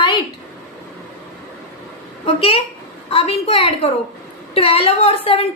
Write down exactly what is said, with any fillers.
Right. Okay, अब इनको add करो, ट्वेल्व और सेवन